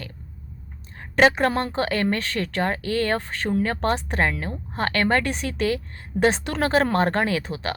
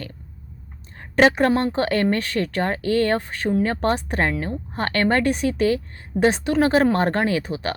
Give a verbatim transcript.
Truck क्रमांक M S शेचाळ A F शून्य पाच त्र्याण्णव हा एम आय डी सी ते दस्तूरनगर मार्गाने येत होता.